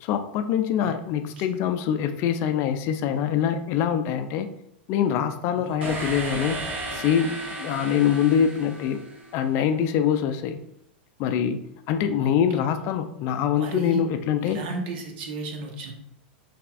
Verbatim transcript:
So, అప్పటినుంచి నా next exams ఎఫ్ఏస్ అయినా, ఎస్ఏస్ అయినా ఎలా ఎలా ఉంటాయంటే, నేను రాస్తానో రాయనో తెలియదు గానీ సేమ్ ఆహ్, నేను ముందు చెప్పినట్టే ఆహ్, తొంభైస్ అబోవ్స్ ఒస్తాయి. మరి అంటే నేను రాస్తాను. నా వంతు మరి నేను ఎట్లంటే ఇలాంటి సిట్యుయేషన్ వచ్చినప్పుడు